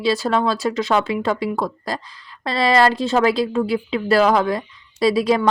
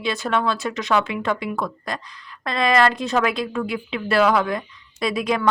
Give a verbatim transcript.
গিয়েছিলাম হচ্ছে একটু শপিং টপিং করতে, মানে আর কি সবাইকে একটু গিফট টিফট দেওয়া হবে। তো এদিকে